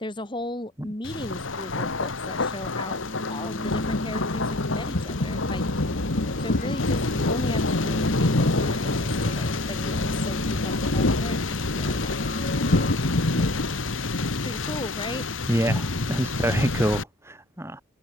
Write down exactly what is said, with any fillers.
there's a whole meetings group of books that show how all of the different characters have met each other and fight. So it really just you only have to do but you can still keep up with everything. Pretty cool, right? Yeah, that's very cool. Ah.